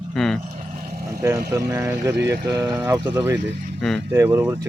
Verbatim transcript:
हम्म, आणि त्यानंतर घरी एक आवताचा बैल आहे हम्म, त्याबरोबर